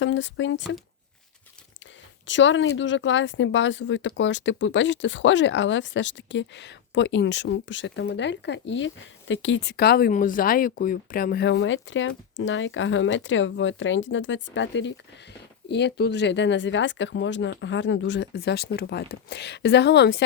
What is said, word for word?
там на спинці. Чорний дуже класний, базовий також, типу, бачите, схожий, але все ж таки по-іншому пошита моделька. І такий цікавий мозаїкою, прям геометрія, Nike, а геометрія в тренді на двадцять п'ятий рік. І тут вже йде на зав'язках, можна гарно дуже зашнурувати. Загалом вся